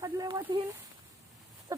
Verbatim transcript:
Pag lewatin sa